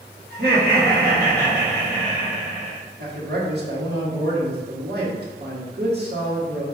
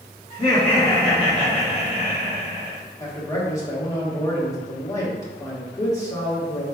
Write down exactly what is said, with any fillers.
After breakfast, I went on board and was delighted to find a good solid road